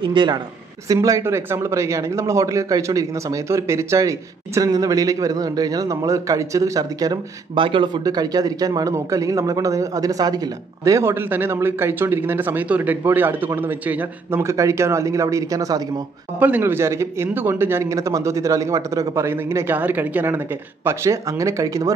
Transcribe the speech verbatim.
ഇന്ത്യയിലാണ്. സിമ്പിളായിട്ട് ഒരു എക്സാമ്പിൾ പറയുകയാണെങ്കിൽ നമ്മൾ ഹോട്ടലിൽ കഴിച്ചുകൊണ്ടിരിക്കുന്ന സമയത്ത് ഒരു പെരിച്ചാഴി കിച്ചണിൽ നിന്ന് വെളിയിലേക്ക് വരുന്നത് കണ്ടു കഴിഞ്ഞാൽ നമ്മൾ കഴിച്ചത് ഛർദ്ദിക്കാനും ബാക്കിയുള്ള ഫുഡ് കഴിക്കാതിരിക്കാനുമാണ് നോക്കുക, അല്ലെങ്കിൽ നമ്മളെ കൊണ്ട് അത് അതിന് സാധിക്കില്ല. അതേ ഹോട്ടലിൽ തന്നെ നമ്മൾ കഴിച്ചുകൊണ്ടിരിക്കുന്നതിൻ്റെ സമയത്ത് ഒരു ഡെഡ് ബോഡി അടുത്ത് കൊണ്ടുവന്ന് വെച്ച് കഴിഞ്ഞാൽ നമുക്ക് കഴിക്കാനോ അല്ലെങ്കിൽ അവിടെ ഇരിക്കാനോ സാധിക്കുമോ? അപ്പോൾ നിങ്ങൾ വിചാരിക്കും എന്തുകൊണ്ട് ഞാൻ ഇങ്ങനത്തെ മന്ദോത്തി തരം അല്ലെങ്കിൽ വട്ടത്തരമൊക്കെ പറയുന്നത്, ഇങ്ങനെയൊക്കെ ആര് കഴിക്കാനാണെന്നൊക്കെ. പക്ഷേ അങ്ങനെ കഴിക്കുന്നവർ